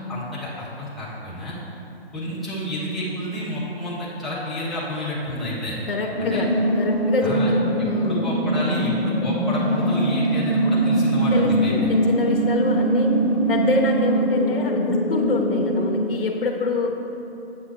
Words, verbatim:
అంతగా అర్థం కాకపోయినా, కొంచెం ఎదిగే కొద్దీ మొత్తం అంతా చాలా క్లియర్‌గా అర్థమయ్యేటట్టుందయితే. అంటే కరెక్ట్‌గా, కరెక్ట్‌గా ఆ! చెప్పారు. ఎప్పుడు హ్మ్. కోప్పడాలి, ఎప్పుడు కోప్పడకూడదు, ఏంటి అనేది కూడా తెలిసిందన్నమాట తెలిసిపోయి మీకైతే. చిన్న చిన్న విషయాలు అన్నీ పెద్దయినాక ఏమైందంటే అవి గుర్తుంటూ ఉంటాయి గదా! మనకి ఎప్పుడెప్పుడు